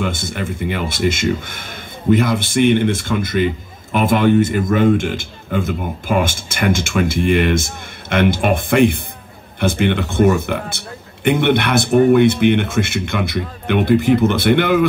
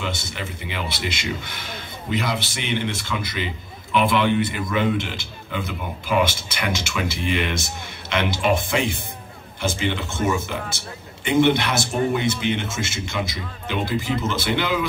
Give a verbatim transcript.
versus everything else issue. We have seen in this country our values eroded over the past ten to twenty years, and our faith has been at the core of that. England has always been a Christian country. There will be people that say, no, it was